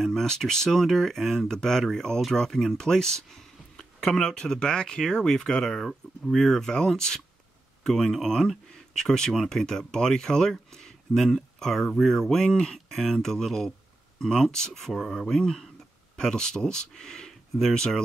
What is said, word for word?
and master cylinder and the battery all dropping in place. Coming out to the back here, we've got our rear valance going on, which of course you want to paint that body color. And then our rear wing and the little mounts for our wing, the pedestals. There's our